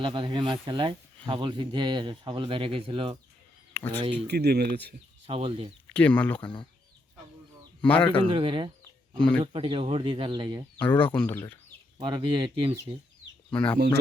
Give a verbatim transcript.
আল্লাহ পাক মাছ চালায় শাবল সিদ্ধে শাবল বেড়ে গেছিল। ওই কি দিয়ে মেরেছে? শাবল দিয়ে। কে মারলো কেন? মারার কারণ ধরে মানে পার্টিকে ভোট দিতে লাগে। আর ওরা কোন দলের? ওরা বিজে টিএমসি। মানে আপনার